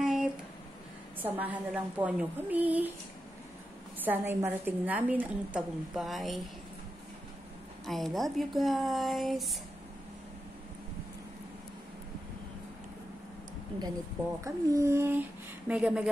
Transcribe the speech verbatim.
Samahan na lang po nyo kami. Sana'y marating namin ang tagumpay. I love you guys. Ganit po kami. Mega mega